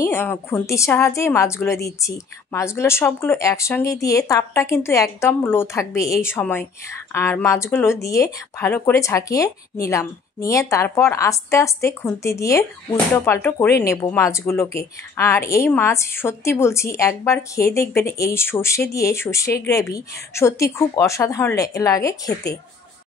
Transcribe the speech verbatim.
খুন্তির সাহায্যে মাছগুলো দিচ্ছি। মাছগুলো সবগুলো একসঙ্গে দিয়ে তাপটা কিন্তু একদম লো থাকবে এই সময়। আর মাছগুলো দিয়ে ভালো করে ঝাঁকিয়ে নিলাম, নিয়ে তারপর আস্তে আস্তে খুন্তি দিয়ে উল্টো পাল্টো করে নেব মাছগুলোকে। আর এই মাছ সত্যি বলছি একবার খেয়ে দেখবেন, এই সর্ষে দিয়ে সর্ষের গ্রেভি সত্যি খুব অসাধারণ লাগে খেতে।